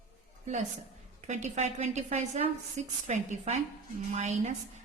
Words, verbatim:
plus twenty-five, twenty-five is six twenty-five minus